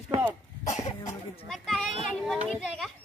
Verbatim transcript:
लगता है यहीं पर गिर जाएगा।